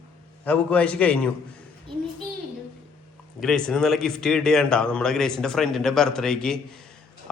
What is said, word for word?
ആ ബുക്ക് വായിച്ച് കഴിഞ്ഞു. ഗ്രേസിന് നല്ല ഗിഫ്റ്റ് കിട്ടിയാണ്ടാ. നമ്മുടെ ഗ്രേസിന്റെ ഫ്രണ്ടിന്റെ ബർത്ത്ഡേക്ക്